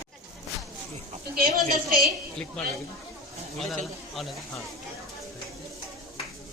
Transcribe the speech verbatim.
To game on the stage. Click on it.